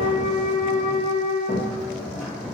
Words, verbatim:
(no speech)